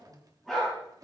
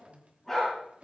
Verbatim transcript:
(no speech)